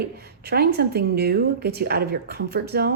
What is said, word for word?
Trying something new gets you out of your comfort zone.